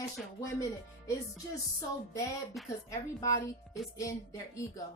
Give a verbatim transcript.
and women. It's just so bad because everybody is in their ego.